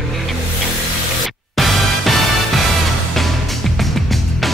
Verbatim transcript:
(no speech)